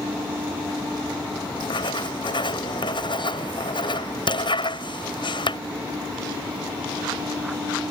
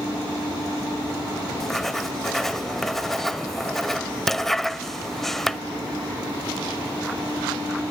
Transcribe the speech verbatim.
(no speech)